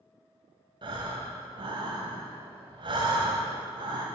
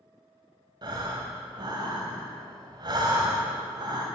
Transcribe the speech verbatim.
(no speech)